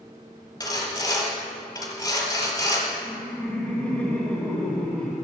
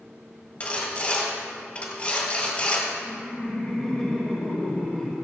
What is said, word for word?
(no speech)